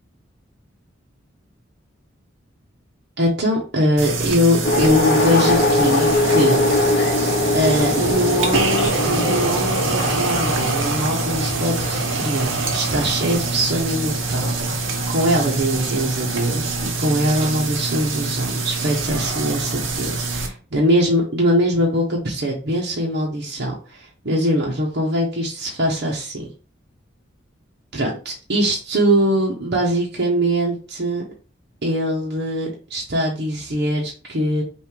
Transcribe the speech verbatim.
Então, eh, eu, eu vejo aqui que eh, o local não se pode recriar. Está cheio de pessoas no local. Com ela bendizemos a Deus e com ela amaldiçoamos os homens, feitos à semelhança de Deus. Da mesma, de uma mesma boca procede bênção e maldição. Meus irmãos, não convém que isto se faça assim. Pronto, isto basicamente ele está a dizer que